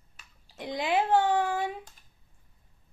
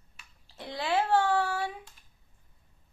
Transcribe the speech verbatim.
eleven,